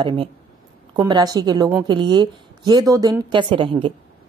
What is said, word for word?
बारे में कुंभ राशि के लोगों के लिए ये दो दिन कैसे रहेंगे।